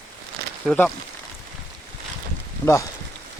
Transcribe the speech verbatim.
ചേട്ടാ എന്താ